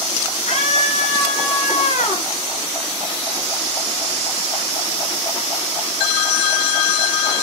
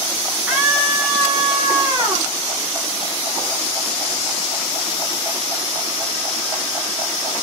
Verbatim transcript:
(no speech)